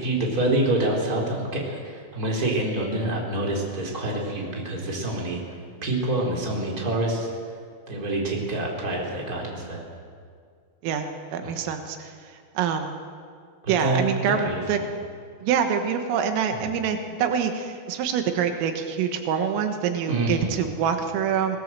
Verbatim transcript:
The further you go down south, okay, I'm going to say in London, I've noticed there's quite a few because there's so many people and there's so many tourists. They really take uh, pride of their gardens there. Yeah, that makes sense. Um, But yeah, I mean, they're, they're Gar the beautiful. yeah, they're beautiful, and I, I mean, I that way, especially the great big, huge formal ones, then you get Mm. to walk through them